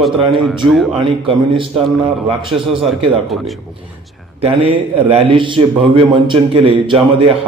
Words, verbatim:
पत्राने Jew आणि कम्युनिस्टांना राक्षसासारखे दाखवले. त्याने रॅलीजचे भव्य मंचन केले ज्यामध्ये